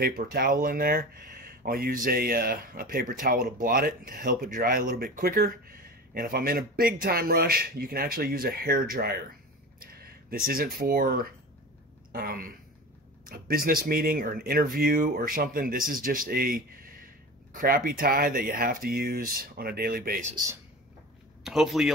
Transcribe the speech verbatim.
paper towel in there. I'll use a, uh, a paper towel to blot it to help it dry a little bit quicker. And if I'm in a big time rush, you can actually use a hair dryer. This isn't for um, a business meeting or an interview or something. This is just a crappy tie that you have to use on a daily basis. Hopefully you'll